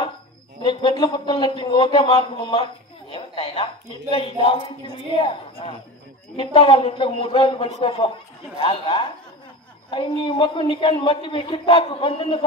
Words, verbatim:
నీకు పెట్లు పుట్టినట్టు ఓకే మార్పుమ్మా ఏమిటైనా ఇట్లా ఈ జాబుకి ఇంత వాళ్ళ ఇంట్లో మూడు రోజులు పట్టుకోపో అవి నీ మొక్కు నీకని మట్టి కిట్టాకు కొంటున్న